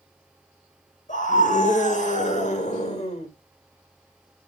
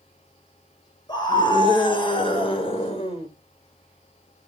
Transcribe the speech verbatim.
Oh.